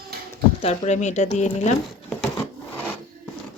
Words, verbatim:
তারপরে আমি এটা দিয়ে নিলাম।